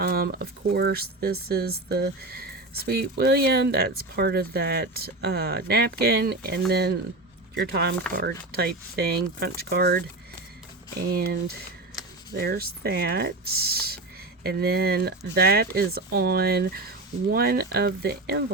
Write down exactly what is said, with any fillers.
Um, of course, this is the Sweet William. That's part of that uh, napkin. And then your time card type thing, punch card. And there's that. And then that is on one of the envelopes.